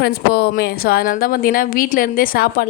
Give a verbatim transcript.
Friends போவோமே. So அதனால தான் பார்த்திங்கன்னா வீட்டிலேருந்தே சாப்பாடு